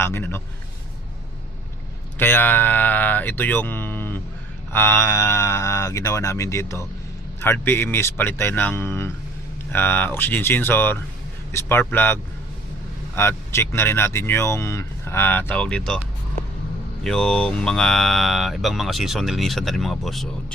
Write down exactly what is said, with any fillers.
hangin, ano. Kaya ito yung uh, ginawa namin dito. Hard P M is palit tayo ng uh, oxygen sensor, spark plug, at check na rin natin yung uh, tawag dito, yung mga ibang mga sensor nilinisan na rin mga boss. So,